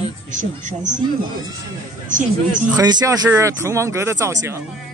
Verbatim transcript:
盛衰兴亡。现如今很像是滕王阁的造型。